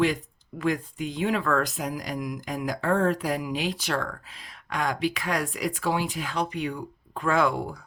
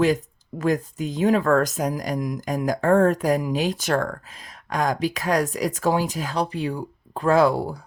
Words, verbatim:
with with the universe and and and the earth and nature, uh, because it's going to help you grow